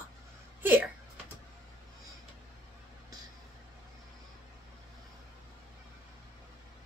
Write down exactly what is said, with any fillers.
here.